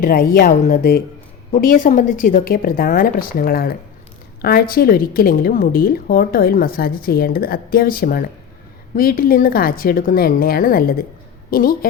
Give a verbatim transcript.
Dry ആവുന്നത്, മുടിയെ സംബന്ധിച്ച് ഇതൊക്കെ പ്രധാന പ്രശ്നങ്ങളാണ്. ആഴ്ചയിൽ ഒരിക്കലെങ്കിലും മുടിയിൽ ഹോട്ട് ഓയിൽ മസാജ് ചെയ്യേണ്ടത് അത്യാവശ്യമാണ്. വീട്ടിൽ നിന്ന് കാച്ചിയെടുക്കുന്ന എണ്ണയാണ് നല്ലത്. ഇനി